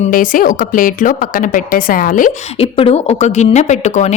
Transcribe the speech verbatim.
పిండేసి ఒక ప్లేట్లో పక్కన పెట్టేసేయాలి. ఇప్పుడు ఒక గిన్నె పెట్టుకొని